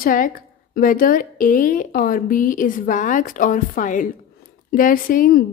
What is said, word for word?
check whether A or B is waxed or filed. They're saying